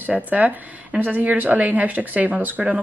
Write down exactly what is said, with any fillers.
zetten. En dan staat hier dus alleen hashtag stay, want als ik er dan